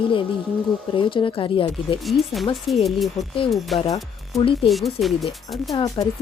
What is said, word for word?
ಮಹಿಳೆಯಲ್ಲಿ ಇಂಗು ಪ್ರಯೋಜನಕಾರಿಯಾಗಿದೆ. ಈ ಸಮಸ್ಯೆಯಲ್ಲಿ ಹೊಟ್ಟೆ ಉಬ್ಬರ, ಹುಳಿತೇಗು ಸೇರಿದೆ. ಅಂತಹ ಪರಿಸ್ಥಿತಿ